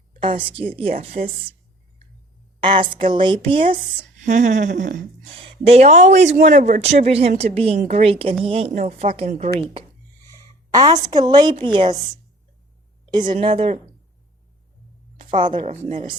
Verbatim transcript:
uh, excuse, yeah, Fis, Asclepius. They always want to attribute him to being Greek, and he ain't no fucking Greek. Asclepius is another father of medicine.